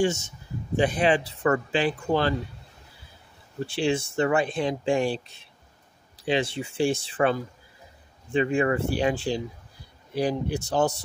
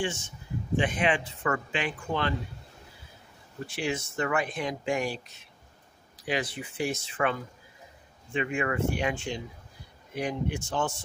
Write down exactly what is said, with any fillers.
is the head for Bank One, which is the right-hand bank as you face from the rear of the engine. And it's also